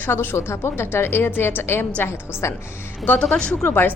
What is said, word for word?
সদস্য অধ্যাপক doctor A Z M Zahid Hossain. গতকাল শুক্রবার